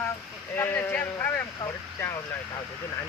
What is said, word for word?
તમને જેમ ખાવે એમ ખાવ. મરચા ઓલા ખાવ તો નાની